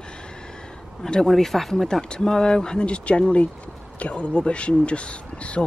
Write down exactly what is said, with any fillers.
I don't want to be faffing with that tomorrow, and then just generally get all the rubbish and just sort